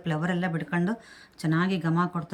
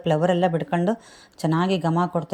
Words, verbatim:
Flavour ಎಲ್ಲ ಬಿಡ್ಕೊಂಡು ಚೆನ್ನಾಗಿ ಘಮ ಕೊಡ್ತದೆ.